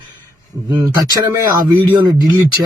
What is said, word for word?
తక్షణమే ఆ వీడియోని డిలీట్ చేయాలి.